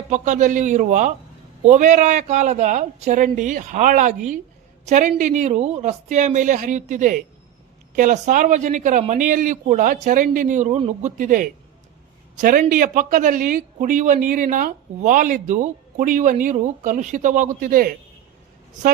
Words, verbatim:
ಪಕ್ಕದಲ್ಲಿ ಇರುವ ಓಬೇರಾಯ ಕಾಲದ ಚರಂಡಿ ಹಾಳಾಗಿ ಚರಂಡಿ ನೀರು ರಸ್ತೆಯ ಮೇಲೆ ಹರಿಯುತ್ತಿದೆ. ಕೆಲ ಸಾರ್ವಜನಿಕರ ಮನೆಯಲ್ಲಿ ಕೂಡ ಚರಂಡಿ ನೀರು ನುಗ್ಗುತ್ತಿದೆ. ಚರಂಡಿಯ ಪಕ್ಕದಲ್ಲಿ ಕುಡಿಯುವ ನೀರಿನ ವಾಲ್ ಇದ್ದು ಕುಡಿಯುವ ನೀರು ಕಲುಷಿತವಾಗುತ್ತಿದೆ.